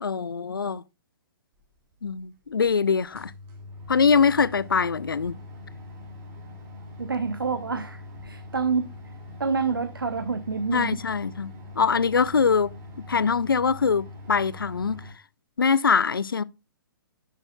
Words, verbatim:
อ๋ออืมดีดีค่ะเพราะนี่ยังไม่เคยไปไปเหมือนกันแต่เห็นเขาบอกว่าต้องต้องนั่งรถทรหดนิดนึใช่งใช่ใช่อ๋ออันนี้ก็คือแผนท่องเที่ยวก็คือไปทั้งแม่สายเชียง